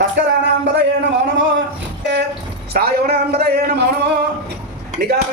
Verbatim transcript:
తస్కరాణాం పదయే నమో నమో సాయోనాం పదయే నమో నమో నిజా